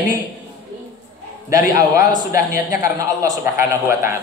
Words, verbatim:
Ini dari awal sudah niatnya karena Allah Subhanahu wa taala.